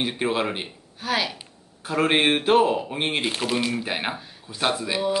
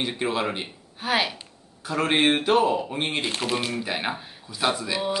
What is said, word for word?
にじゅっキロカロリー。はい。カロリー言うとおにぎりいっこぶんみたいな、これふたつで。